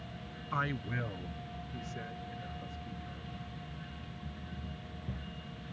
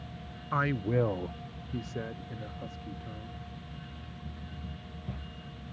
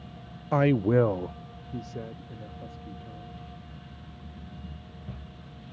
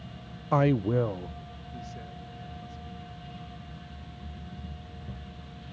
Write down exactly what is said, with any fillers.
"I will," he said in a husky tone.